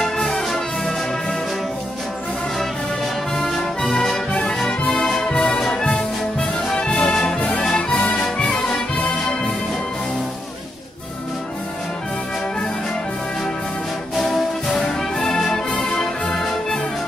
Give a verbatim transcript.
(no speech)